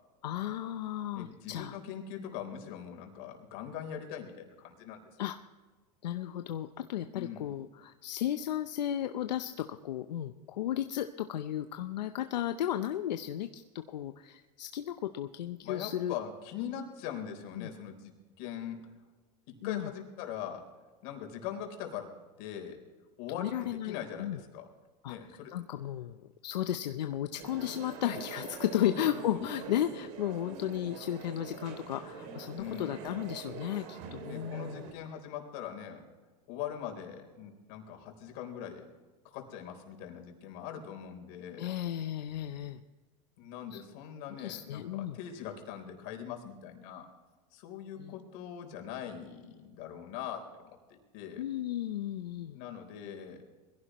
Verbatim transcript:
で、ああ、自分のじゃあ研究とかはむしろもうなんか、ガンガンやりたいみたいな感じなんですよ。あ、なるほど。あとやっぱりうん。こう、生産性を出すとか、こう、うん、効率とかいう考え方ではないんですよね、きっとこう、好きなことを研ま、やっ究する。ぱ気になっちゃうんでしょうね、うん、その実験。一回うん、始めたら、なんか時間が来たからって、終止めわりってられない。できないじゃないでうん。すか。あ、ね、それなんかもう、そうですよね、もう打ち込んでしまったら気が付くという、もうね、もうほんとに終点の時間とか、ま、そんなことだってあうん。るんでしょうね、きっと。うね、この実ーん。験始まったらね、終わるまで、うん、なんかはちじかんぐらいかかっちゃいますみたいな実験もあると思うんええええで、ええええ。なんでそんなね、そうですね、なんかうん。定時が来たんで帰りますみたいな、そういうこうん。とじゃないだろうなって思っていうて、ーん、うんうん。なので